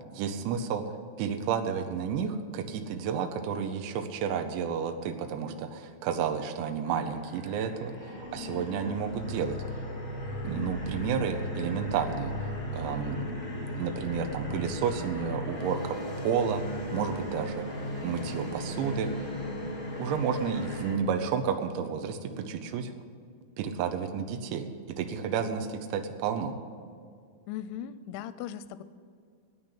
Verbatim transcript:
есть смысл перекладывать на них какие-то дела, которые еще вчера делала ты, потому что казалось, что они маленькие для этого, а сегодня они могут делать. Ну, примеры элементарные. Эм, например, там, пылесосение, уборка пола, может быть, даже мытье посуды. Уже можно и в небольшом каком-то возрасте по чуть-чуть перекладывать на детей. И таких обязанностей, кстати, полно. Мгм. Да, тоже с тобой